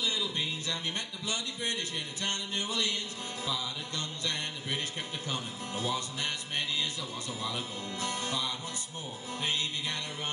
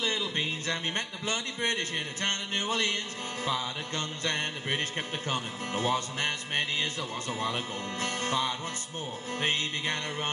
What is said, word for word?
little beans, and we met the bloody British in the town of New Orleans. Fired the guns and the British kept a coming. There wasn't as many as there was a while ago. Fired once more, they began to run.